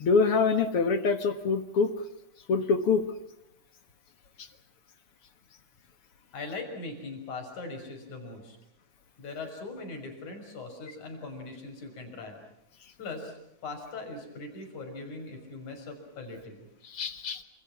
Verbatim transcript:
Do you have any favorite types of food cook? Food to cook? I like making pasta dishes the most. There are so many different sauces and combinations you can try. Plus, pasta is pretty forgiving if you mess up a little.